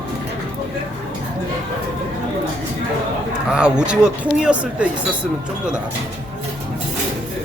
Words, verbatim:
아, 오징어 통이었을 때 있었으면 좀 더 나았어.